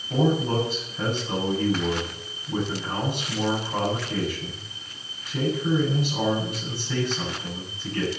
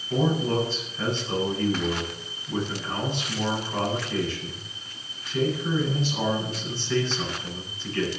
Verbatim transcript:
Ford looked as though he would, with an ounce more provocation, take her in his arms and say something to get